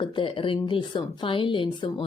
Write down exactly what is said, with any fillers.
കത്തെ റിങ്കിൾസും fine ലൈൻസും